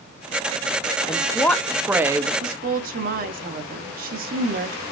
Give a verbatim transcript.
And what, pray, was this fool's surmise, however, she soon learnt